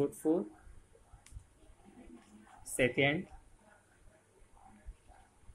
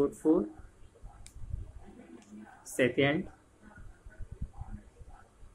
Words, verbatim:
four, second,